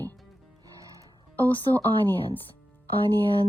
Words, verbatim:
Also onions. Onion